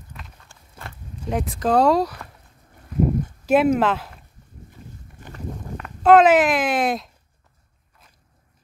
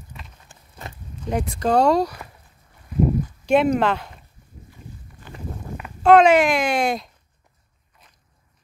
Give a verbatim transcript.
Let's go. Gemma. Ole!